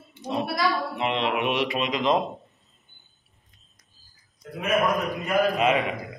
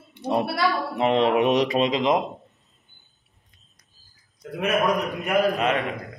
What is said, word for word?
তোমাকে দাও তুমি যাও